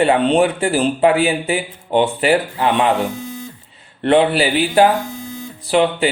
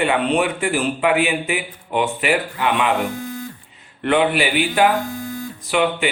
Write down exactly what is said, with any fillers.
la muerte de un pariente o ser amado. Los levitas sostenían